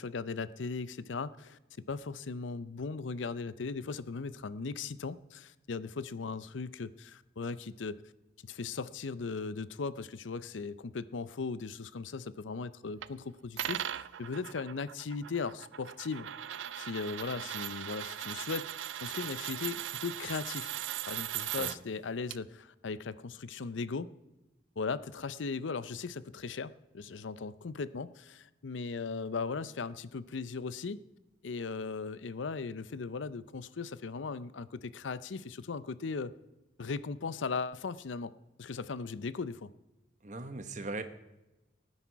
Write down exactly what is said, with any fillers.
je regardais la télé et cetera. C'est pas forcément bon de regarder la télé. Des fois, ça peut même être un excitant. C'est-à-dire des fois, tu vois un truc, heu, voilà, qui te qui te fait sortir de de toi parce que tu vois que c'est complètement faux ou des choses comme ça, ça peut vraiment être, heu, contre-productif. Mais peut-être faire une activité, alors sportive, si, heu, voilà, si voilà, si tu le souhaites, en tout cas une activité plutôt créative. Par exemple, je sais pas si tu es à l'aise avec la construction de Lego, voilà, peut-être acheter des Lego. Alors je sais que ça coûte très cher, je je l'entends complètement, mais heu, bah, voilà, se faire un petit peu plaisir aussi et heu et voilà et le fait de, voilà, de construire, ça fait vraiment un un côté créatif et surtout un côté, heu, récompense à la fin finalement. Parce que ça fait un objet de déco des fois. Non, mais c'est vrai.